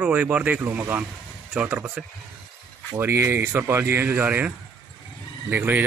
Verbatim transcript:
तो एक बार देख लो मकान चारों तरफ से। और ये ईश्वरपाल जी हैं जो जा रहे हैं, देख लो ये